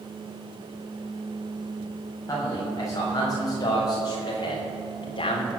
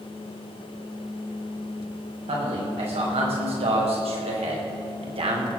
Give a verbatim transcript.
Suddenly, they saw Hans's dogs shoot ahead, and down